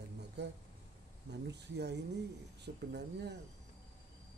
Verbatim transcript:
Dan maka manusia ini sebenarnya